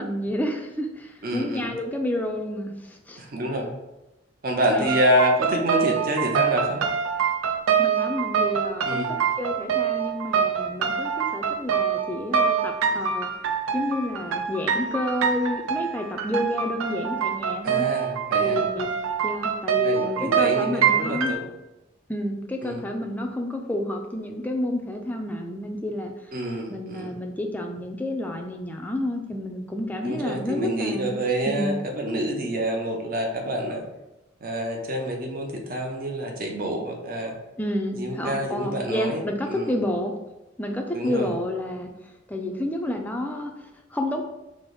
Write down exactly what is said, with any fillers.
Làm gì đó. Muốn nhai luôn cái micro luôn mà. Đúng rồi. Còn bạn thì à, có thích môn thể chơi thể thao nào không? Mình á, mình thì uh, ừ. thích chơi thể thao nhưng mà mình có cái sở thích là chỉ uh, tập uh, giống như là giãn cơ, mấy bài tập yoga đơn giản tại nhà thôi. À, thì mình, yeah, tại vì cái cơ thể mình nó, ừ, cái cơ ừ. thể mình nó không có phù hợp cho những cái môn thể thao nặng nên chỉ là ừ. mình uh, mình chỉ chọn những cái loại này nhỏ thôi thì mình cũng cảm thấy là thì mình nghĩ đối với ừ. các bạn nữ thì uh, một là các bạn À, chơi mấy cái môn thể thao như là chạy bộ hoặc à, ừ. yoga như bạn yeah. nói mình có thích ừ. đi bộ mình có thích Đúng đi rồi. bộ là tại vì thứ nhất là nó không tốn